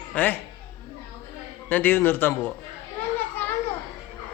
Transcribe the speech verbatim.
ഏ ഞാൻ T V നിർത്താൻ പോവാം.